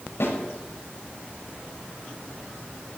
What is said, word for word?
(no speech)